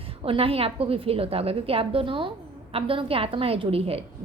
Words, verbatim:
और ना ही आपको भी फील होता होगा, क्योंकि आप दोनों आप दोनों की आत्माएं जुड़ी है।